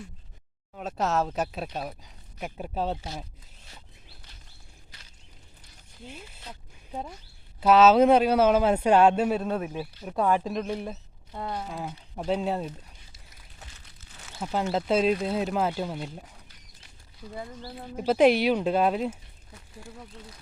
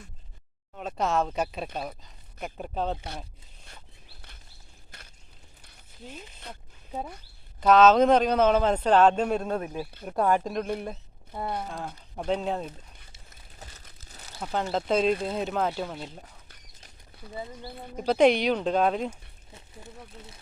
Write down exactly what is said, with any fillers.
അവിടെ കാവ്, കക്കരക്കാവ്, കക്കരക്കാവ് എത്താണ്. കാവ് എന്ന് പറയുമ്പോൾ നമ്മളെ മനസ്സിൽ ആദ്യം വരുന്നതില്ലേ, ഒരു കാട്ടിൻ്റെ ഉള്ളിൽ. ആ അതന്നെയാണ് ഇത്. ആ പണ്ടത്തെ ഒരു ഇതിന് ഒരു മാറ്റവും വന്നില്ല. ഇപ്പൊ തെയ്യുണ്ട് കാവില്.